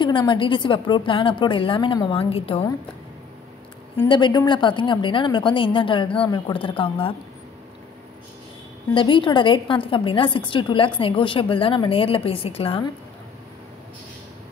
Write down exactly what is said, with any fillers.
இதுக்கு நம்ம DTC அப்ரோட் plan அப்ரோட் எல்லாமே நம்ம வாங்கிட்டோம். இந்த பெட்ரூமில் பார்த்திங்க அப்படின்னா நம்மளுக்கு வந்து இந்த டாய்லெட் தான் நம்மளுக்கு கொடுத்துருக்காங்க. இந்த வீட்டோட ரேட் பார்த்திங்க அப்படின்னா சிக்ஸ்டி டூ லேக்ஸ் நெகோஷியபிள் தான், நம்ம நேரில் பேசிக்கலாம்.